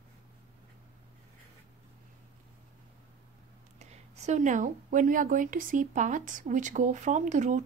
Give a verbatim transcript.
So now when we are going to see paths which go from the root